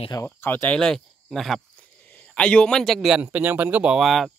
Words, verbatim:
เขาเข้าใจเลยนะครับอายุมันจักเดือนเป็นยังเพิ่นก็บอกว่า